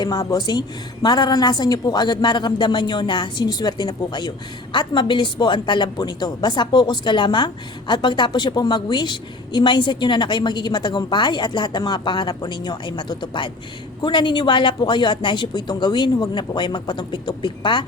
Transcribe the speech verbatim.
mga bossing, mararanasan nyo po agad, mararamdaman nyo na sinuswerte na po kayo. At mabilis po ang talab po nito. Basta focus ka lamang at pagtapos nyo po mag-wish, i-mindset nyo na na kayo magiging matagumpay at lahat ng mga pangarap po ninyo ay matutupad. Kung naniniwala po kayo at nais nyo po itong gawin, huwag na po kayo magpatumpik-tumpik pa.